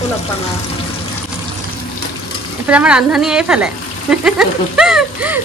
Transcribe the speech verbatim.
এইফালে আমাৰ ৰান্ধনী এইফালে